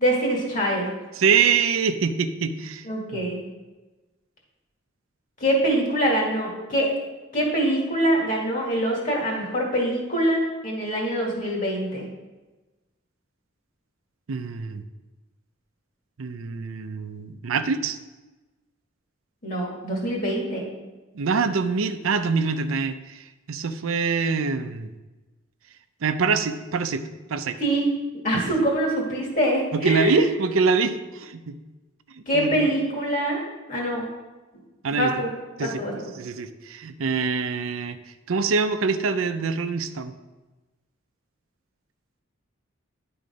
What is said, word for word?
Destiny's Child. Sí. Ok. ¿Qué película ganó? ¿Qué, qué película ganó el Oscar a mejor película en el año dos mil veinte? Mm, mm, ¿Matrix? No, dos mil veinte. Ah, dos mil, ah, dos mil veinte también. Eso fue. Eh, Parasite, Parasite, Parasite. Sí, Azul, ¿cómo lo supiste? Porque la vi, porque la vi. ¿Qué película? Ah, no. Ahora Vas viste. tú, Sí, vas sí, tú, vas tú. sí, sí, sí. Eh, ¿cómo se llama el vocalista de, de Rolling Stone?